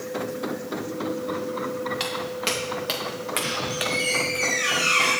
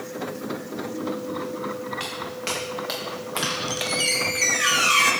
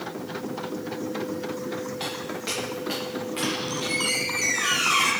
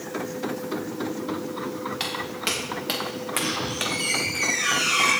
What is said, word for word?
(no speech)